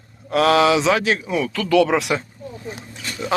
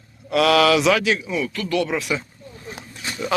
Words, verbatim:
А задні, ну, тут добре все.